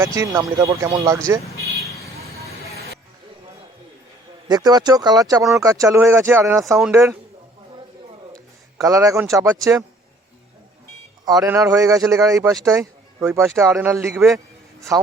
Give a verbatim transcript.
নাম লেখার পর কেমন লাগছে দেখতে পাচ্ছ। কালার চাপানোর কাজ চালু হয়ে গেছে আরেনা সাউন্ডের। কালার এখন চাপাচ্ছে। আরেনার হয়ে গেছে লেখা এই পাশটায়, ওই পাশটা আরেনার লিখবে।